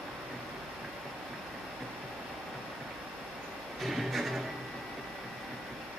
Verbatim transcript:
(no speech)